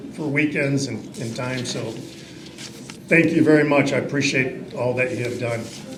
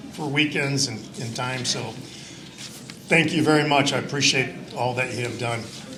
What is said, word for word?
for weekends and, and time. So thank you very much. I appreciate all that you have done.